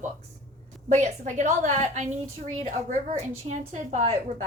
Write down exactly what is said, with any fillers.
books. But yes, if I get all that, I need to read A River Enchanted by Rebecca